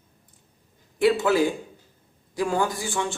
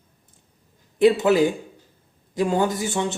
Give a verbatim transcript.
এর ফলে যে মহাদেশীয় সঞ্চরণ